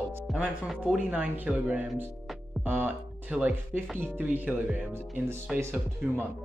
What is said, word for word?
I went from forty-nine kilograms uh, to like fifty-three kilograms in the space of two months.